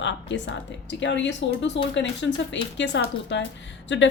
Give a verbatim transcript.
आपके साथ है, ठीक है। और ये सोल टू सोल कनेक्शन सिर्फ एक के साथ होता है, जो